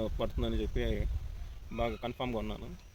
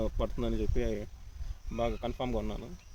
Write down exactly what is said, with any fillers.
పడుతుందని చెప్పి బాగా కన్ఫామ్గా ఉన్నాను.